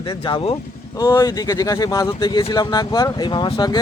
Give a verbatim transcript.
দেন যাবো ওই দিকে যেখানে সেই মাছ ধরতে গিয়েছিলাম না একবার এই মামার সঙ্গে,